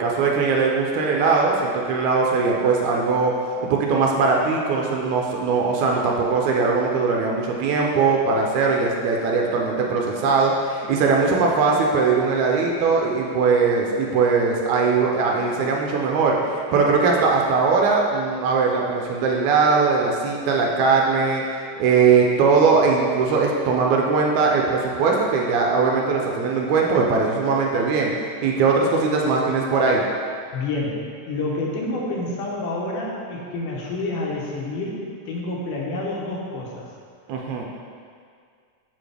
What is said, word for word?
En caso de que a ella le guste el helado, siento que el helado sería pues algo un poquito más baratico, no, no, o sea, no, tampoco sería algo que duraría mucho tiempo para hacerlo, ya, ya estaría totalmente procesado y sería mucho más fácil pedir un heladito y pues, y pues ahí, ahí sería mucho mejor. Pero creo que hasta, hasta ahora, a ver, la promoción del helado, de la cita, la carne, Eh, todo, e incluso es, tomando en cuenta el presupuesto que ya obviamente lo está teniendo en cuenta, me parece sumamente bien. ¿Y qué otras cositas más tienes por ahí? Bien, lo que tengo pensado ahora es que me ayudes a decidir. Tengo planeado dos cosas. Uh-huh.